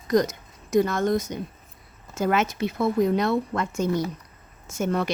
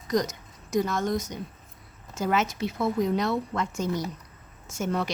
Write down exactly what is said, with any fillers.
Good. Do not lose them. The right people will know what they mean. Said Morgan.